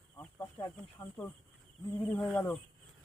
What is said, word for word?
আস্তে আস্তে একদম শান্ত নিরিবিলি হয়ে গেল।